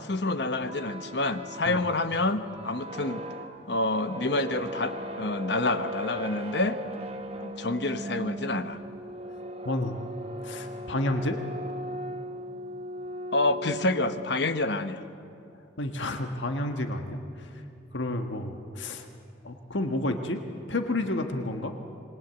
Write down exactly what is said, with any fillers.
스스로 날아가진 않지만 사용을 하면 아무튼 어, 네 말대로 다 어, 날아가 날아가는데 전기를 사용하진 않아. 뭐 방향제? 어 비슷하게 왔어. 방향제는 아니야. 아니 저 방향제가 아니야. 그러면 뭐 어, 그럼 뭐가 있지? 페브리즈 같은 건가?